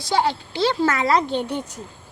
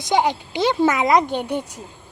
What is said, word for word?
সে একটি মালা গেঁথেছি।